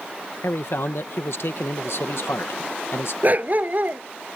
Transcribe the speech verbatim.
Harry found that he was taken into the city's heart, and his